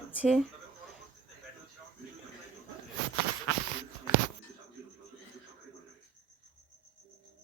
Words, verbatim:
হচ্ছে